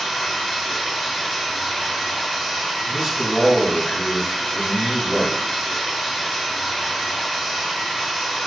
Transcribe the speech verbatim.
Mister Waller is the new right.